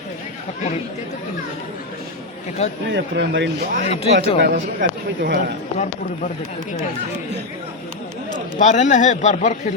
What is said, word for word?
এটা তুমি পুরো মারিন তারপরে বার দেখতে পারে না, হ্যাঁ বারবার